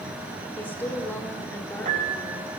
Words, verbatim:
He stood alone and dark.